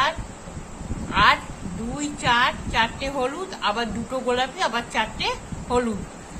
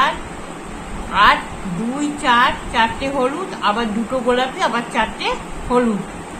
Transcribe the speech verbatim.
আর দুই চার চারটে হলুদ, আবার দুটো গোলাপি, আবার চারটে হলুদ।